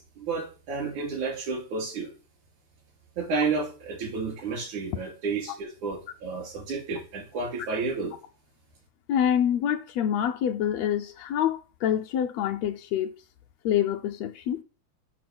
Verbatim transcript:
but an intellectual pursuit. The kind of edible chemistry where taste is both uh, subjective and quantifiable. And what's remarkable is how cultural context shapes flavor perception.